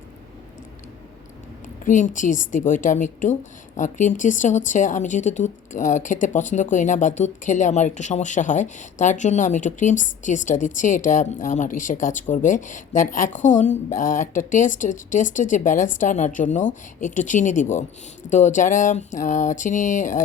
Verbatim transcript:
Cream cheese দেবো। এটা আমি একটু ক্রিম চিজটা হচ্ছে আমি যেহেতু দুধ খেতে পছন্দ করি না বা দুধ খেলে আমার একটু সমস্যা হয়, তার জন্য আমি একটু ক্রিম চিজটা দিচ্ছি। এটা আমার ইসে কাজ করবে। দেন এখন একটা টেস্ট টেস্টের যে ব্যালেন্সটা আনার জন্য একটু চিনি দিব। তো যারা চিনি